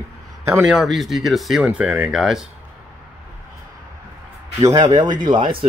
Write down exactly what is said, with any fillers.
How many R Vs do you get a ceiling fan in, guys? You'll have L E D lights that